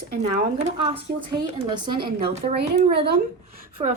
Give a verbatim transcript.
And now I'm going to auscultate and listen and note the rate and rhythm for a